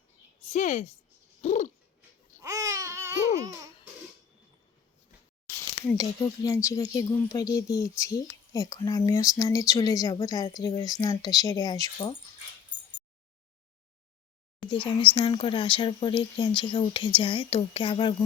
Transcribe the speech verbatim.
Ses. দেখো প্রিয়াংশিকাকে ঘুম পাড়িয়ে দিয়েছি, এখন আমিও স্নানে চলে যাব, তাড়াতাড়ি করে স্নানটা সেরে আসবো। এদিকে আমি স্নান করে আসার পরে প্রিয়াংশিকা উঠে যায়, তো ওকে আবার